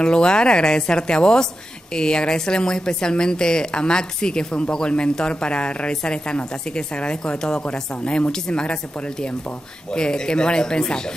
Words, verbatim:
En primer lugar, agradecerte a vos, eh, agradecerle muy especialmente a Maxi, que fue un poco el mentor para realizar esta nota, así que les agradezco de todo corazón. ¿eh? Muchísimas gracias por el tiempo bueno, que, que me van a dispensar.